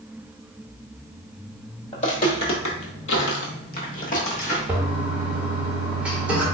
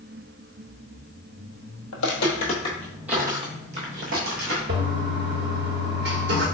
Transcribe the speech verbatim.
(no speech)